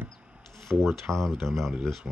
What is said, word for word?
four times the amount of this one.